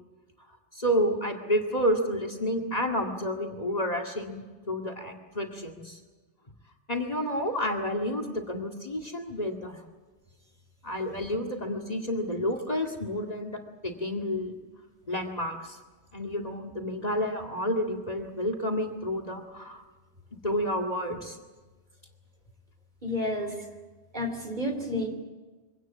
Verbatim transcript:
So I prefer to listening and observing over rushing through the attractions. And you know, I value the conversation with the I value the conversation with the locals more than the taking l- landmarks. And you know, the Meghalaya already felt welcoming through the through your words. Yes, absolutely.